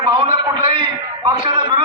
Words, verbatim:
भावना कुठल्याही पक्षाचा विरोध